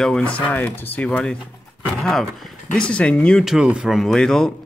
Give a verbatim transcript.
Go inside to see what it have. This is a new tool from Lidl.